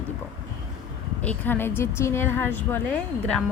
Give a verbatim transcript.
দিব। এখানে যে চীনের হাঁস বলে গ্রাম্য